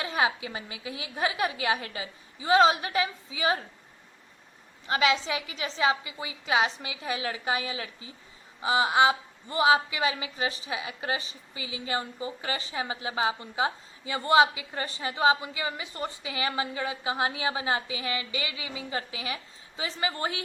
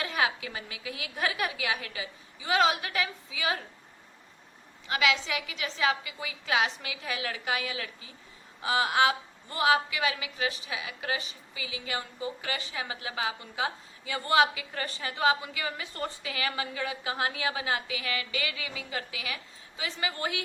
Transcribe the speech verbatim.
है आपके मन में, कहीं घर कर गया है डर, you are all the time fear. अब ऐसे है कि जैसे आपके कोई क्लासमेट है, लड़का या लड़की, आप वो आपके बारे में क्रश है, क्रश फीलिंग है उनको, क्रश है मतलब आप उनका, या वो आपके क्रश हैं, तो आप उनके बारे में सोचते हैं, मनगढ़ंत कहानियां बनाते हैं, डे ड्रीमिंग करते हैं। तो इसमें वही